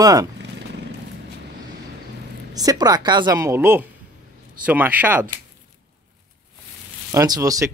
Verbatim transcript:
Mano, você por acaso amolou seu machado? Antes você